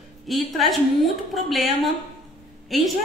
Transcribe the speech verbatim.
e traz muito problema em geral.